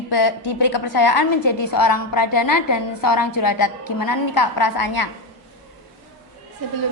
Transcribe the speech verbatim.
diberi kepercayaan menjadi seorang pradana dan seorang juradat. Gimana nih Kak perasaannya? Sebelum